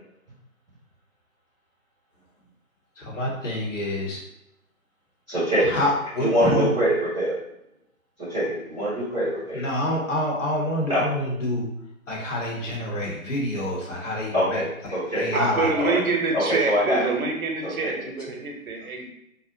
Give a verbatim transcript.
So my thing is, so check it. How, you want to do credit repair? So check it. You want to do credit repair? No, I don't. I don't, I don't want to do. No. I want to do like how they generate videos, like how they. Okay. Make, like, so check it. I put a link in the okay, chat. So I got There's a link in the so chat. You better hit that. Hey.